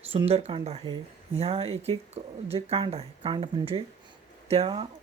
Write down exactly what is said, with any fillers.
सुंदरकांड आहे, ह्या एक एक जे कांड आहे, कांड म्हणजे त्या